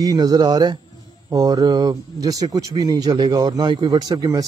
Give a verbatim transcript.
नज़र आ रहा है और जिससे कुछ भी नहीं चलेगा और ना ही कोई व्हाट्सएप के मैसेज